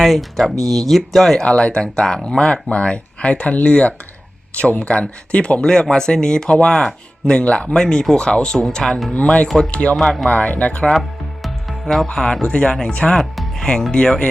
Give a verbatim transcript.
จะมียิบย่อยอะไรต่างๆมากมายให้ท่านเลือกชมกันที่ผมเลือกมาเส้นนี้เพราะว่าหนึ่งละไม่มีภูเขาสูงชันไม่คดเคี้ยวมากมายนะครับเราผ่านอุทยานแห่งชาติแห่งเดียวเอง